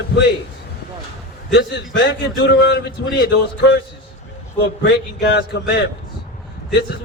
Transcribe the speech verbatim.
Please. This is back in Deuteronomy twenty-eight, those curses for breaking God's commandments. This is